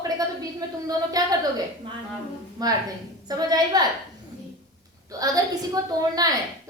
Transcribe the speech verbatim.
पकड़ेगा तो बीच में तुम दोनों क्या कर दोगे, मार, मार देंगे। समझ आई बात? तो अगर किसी को तोड़ना है